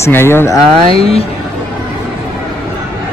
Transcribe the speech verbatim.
Ngayon ay